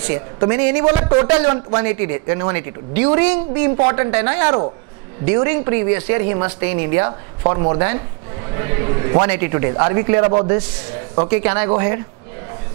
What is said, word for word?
तो मैंने ये नहीं बोला total one eighty days one eighty two, during भी इंपॉर्टेंट है ना यारो, during previous year he must stay in India for more than one eighty two days. Are we clear about this? Okay, can I go ahead?